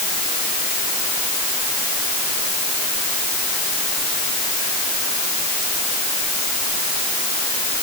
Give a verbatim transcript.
(no speech)